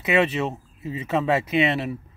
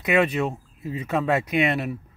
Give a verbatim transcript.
schedule, you come back in and